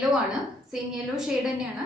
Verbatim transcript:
Yellow ആണ്, same yellow shade തന്നെയാണ്.